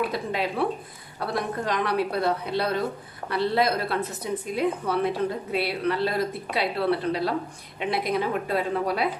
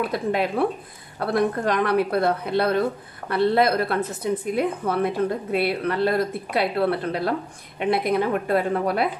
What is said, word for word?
കൊടുത്തിട്ടുണ്ടായിരുന്നു. അപ്പോൾ നിങ്ങൾക്ക് കാണാം ഇപ്പോൾ ഇതാ എല്ലാം ഒരു നല്ല ഒരു കൺസിസ്റ്റൻസിയിൽ വന്നിട്ടുണ്ട്. ഗ്രേ നല്ലൊരു തിക്കായിട്ട് വന്നിട്ടുണ്ടല്ലോ, എണ്ണയ്ക്ക് ഇങ്ങനെ വിട്ട് വരുന്ന പോലെ.